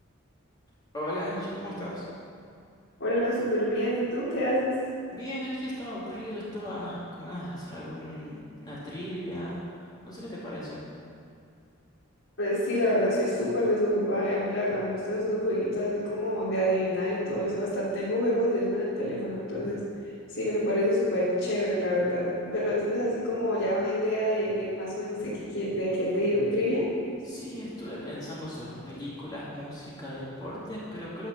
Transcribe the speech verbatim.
Hola Angie, ¿cómo estás? Hola, súper bien. ¿Y tú qué haces? Bien, aquí estaba aburrido, estaba con ganas de hacer alguna trivia. No sé qué te parece. Pues sí, la verdad estoy súper desocupada y a mí la verdad me gustan esos jueguitos así como de adivinar y todo eso. Hasta tengo juegos de eso en el teléfono, entonces sí, me parece súper chévere, la verdad. Pero tienes así como ya una idea de, de más o menos de qué, quie- de qué tri- trivia. Sí, estuve pensando sobre películas, música, deporte, pero creo